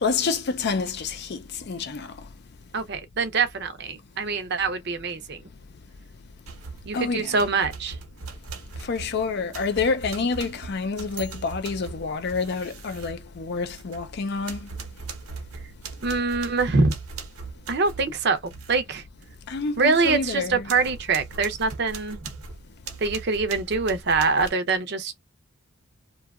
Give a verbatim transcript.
Let's just pretend it's just heat in general. Okay, then definitely. I mean, that would be amazing. You could oh, do yeah. so much. For sure. Are there any other kinds of, like, bodies of water that are, like, worth walking on? Mm, I don't think so. Like, really, so it's just a party trick. There's nothing that you could even do with that other than just